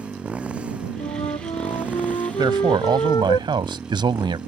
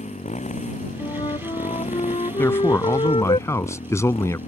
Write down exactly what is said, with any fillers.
Therefore, although my house is only a